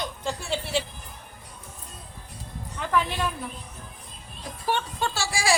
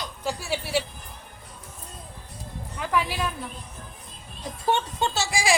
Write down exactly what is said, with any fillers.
फिरे फिरे और पानी डालना फुट फुट के